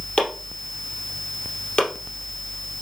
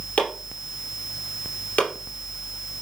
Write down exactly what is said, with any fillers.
(no speech)